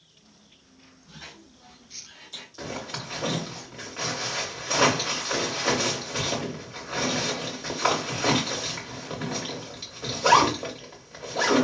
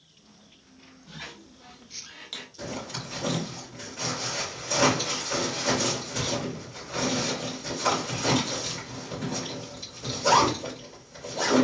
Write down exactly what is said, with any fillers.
(no speech)